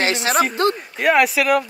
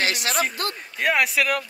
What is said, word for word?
I set up, dude? Yeah, I set up.